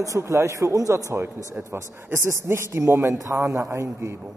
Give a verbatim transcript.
zugleich für unser Zeugnis etwas. Es ist nicht die momentane Eingebung.